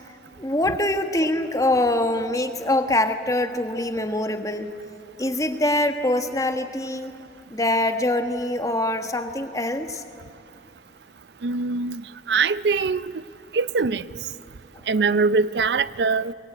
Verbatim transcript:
What do you think uh, makes a character truly memorable? Is it their personality, their journey, or something else? Mm, I think it's a mix. A memorable character